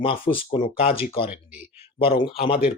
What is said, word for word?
মাহফুজ কোনো কাজই করেননি, বরং আমাদের